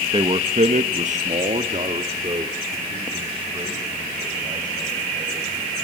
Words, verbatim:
They were fitted with small gyroscopes.